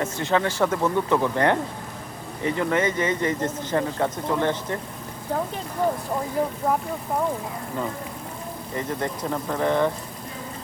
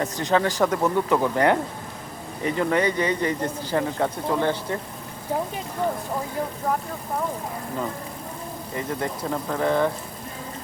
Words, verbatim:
শ্রীশানের সাথে বন্ধুত্ব করবে, হ্যাঁ এই জন্য এই যে এই যে এই যে শ্রীশানের কাছে চলে আসছে। এই যে দেখছেন আপনারা